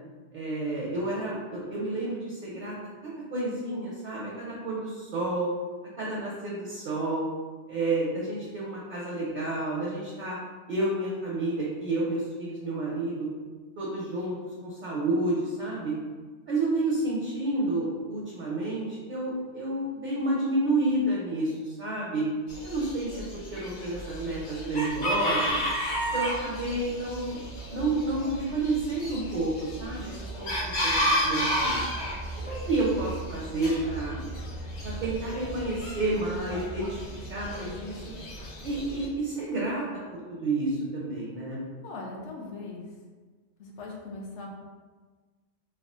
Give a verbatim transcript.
Eh, eu era eu eu me lembro de ser grata a cada coisinha, sabe, a cada pôr do sol, a cada nascer do sol, eh, da gente ter uma casa legal, da gente estar eu e minha família aqui, eu, meus filhos, meu marido, todos juntos com saúde, sabe. Mas eu venho sentindo ultimamente que eu eu dei uma diminuída nisso, sabe. Eu não sei se é porque eu não tenho essas metas grandiosas, que eu acabei não não não prevalecendo um pouco, sabe, essas conquistas pequenas. Como é que eu posso fazer para pra tentar reconhecer mais, identificar mais isso e e e ser grata por tudo isso também, né? Olha, talvez você pode começar